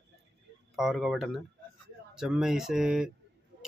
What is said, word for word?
Power का button है। जब मैं इसे